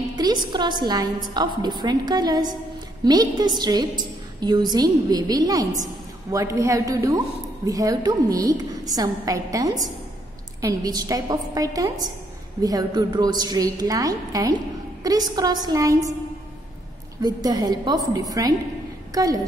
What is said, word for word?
crisscross lines of different colors. Make the strips using wavy lines. What we have to do? We have to make some patterns. And which type of patterns? We have to draw straight line and crisscross lines with the help of different colors.